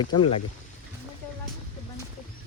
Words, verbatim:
કેમ લાગે?